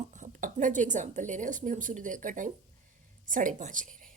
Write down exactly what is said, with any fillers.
अपना जो एग्जाम्पल ले रहे हैं उसमें हम सूर्योदय का टाइम साढ़े पाँच ले रहे हैं।